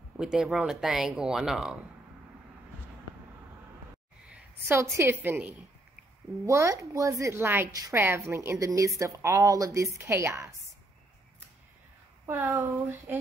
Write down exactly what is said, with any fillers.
with that Rona thing going on. So, Tiffany, what was it like traveling in the midst of all of this chaos? Well,